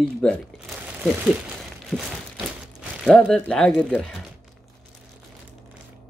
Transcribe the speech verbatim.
إجباري. هذا العاقر قرحة.